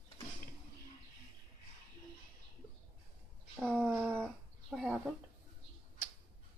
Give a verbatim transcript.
Uh, what happened?